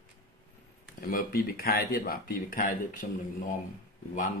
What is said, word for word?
เมื่อปีไปคายที่ว่าปีไปคายที่ชมหนึ่งนอมวัน